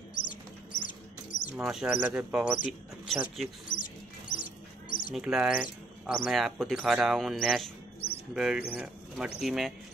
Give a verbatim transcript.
माशाल्लाह से बहुत ही अच्छा चिक्स निकला है। अब मैं आपको दिखा रहा हूँ नेक्स्ट मटकी में